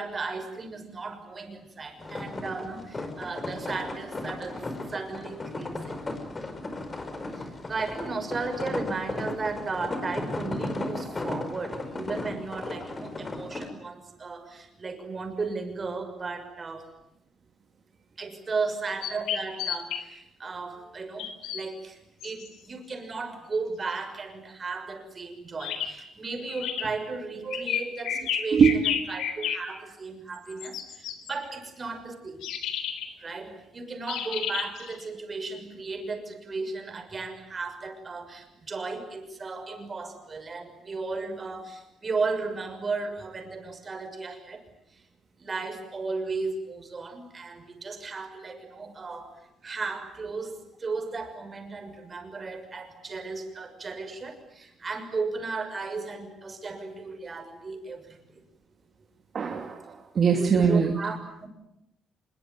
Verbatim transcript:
the ice cream is not going inside, and uh, no, uh, the sadness sudden, suddenly creeps in. So I think nostalgia reminds us that uh, time only moves forward, even when your like you know, emotion wants uh, like want to linger, but uh, it's the sadness that uh, uh, you know like it you cannot go back and have that same joy. Maybe you'll try to recreate that situation and try to have the same happiness, but it's not the same, right? You cannot go back to that situation, create that situation again, have that uh, joy. It's uh, impossible, and we all uh, we all remember uh, when the nostalgia hit. Life always moves on, and we just have to like you know uh, have close close that moment and remember it and cherish uh, cherish it, and open our eyes and uh, step into reality every day. Yes, So you're you right. have